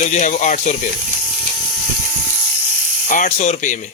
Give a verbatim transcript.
जो है वो आठ सौ रुपये में, आठ सौ रुपये में